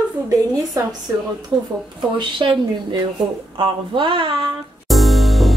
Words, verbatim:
vous bénisse, on se retrouve au prochain numéro. Au revoir.